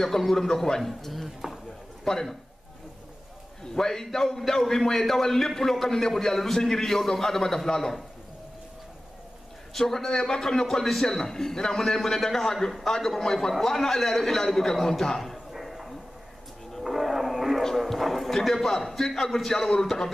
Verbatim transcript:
yokkal nguuram doo ko wàññi pare na waaye daw daw bi mooy dawal lépp loo xam ne neexul yàlla lu sa njëriñ yow doomu adama daf laa lor soo ko dawee ba xam ne xol bi sell na dinaa mu ne mu ne da nga àgg àgg ba mooy fan waa na ilaa rabbikal muntahaa ci départ fii àggul ci yàlla warul taxaw